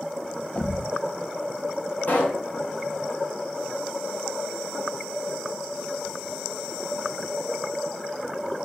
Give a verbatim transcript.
(no speech)